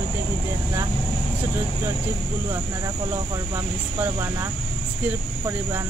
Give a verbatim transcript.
ভিডিওটা ছোট ছোট টিপগুলো আপনারা ফলো করবা, মিস করবা না, স্কিপ করিবা না।